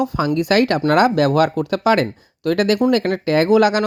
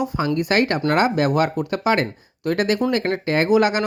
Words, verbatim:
Fungicide আপনারা ব্যবহার করতে পারেন। তো এটা দেখুন এখানে ট্যাগও লাগানো